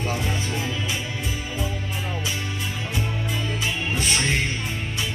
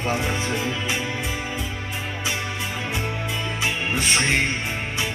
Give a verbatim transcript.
The sea